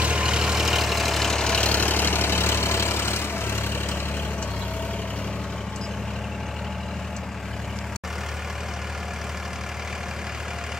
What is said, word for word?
(no speech)